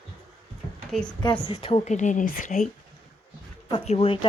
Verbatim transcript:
This Gus is talking in his sleep. Fucking weirdo.